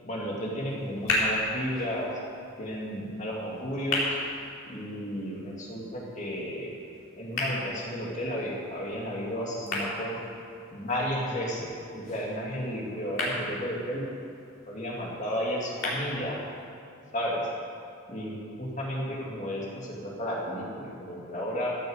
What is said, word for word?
Bueno, el hotel tiene como muy malas vibras, tienen malos augurios y resulta que en una habitación del hotel había, habían habido asesinatos varias veces. Y que además el peor del hotel había matado ahí a su familia, ¿sabes? Y justamente como de esto se trata la película, porque ahora